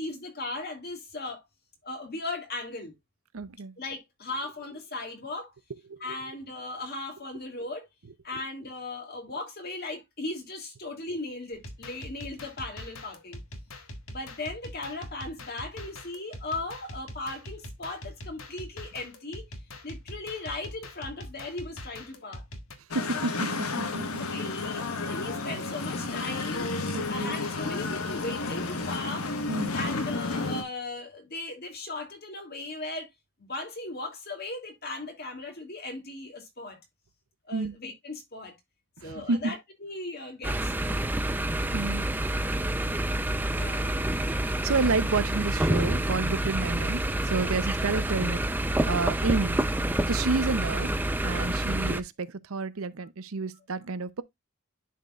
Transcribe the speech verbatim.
leaves the car at this uh, uh, weird angle, Okay. like half on the sidewalk and uh, half on the road, and uh, uh, walks away like he's just totally nailed it, la- nailed the parallel parking. But then the camera pans back and you see a, a parking spot that's completely empty, literally right in front of where he was trying to park. Um, he, he spent so much time and so many people waiting to park, and uh, they they've shot it in a way where once he walks away, they pan the camera to the empty uh, spot, uh, vacant spot. So uh, that really uh, gets So I like watching this show called Brooklyn Nine-Nine. So there's this character in it, uh, Amy. So she is a nurse and she respects authority. That kind, she was that kind of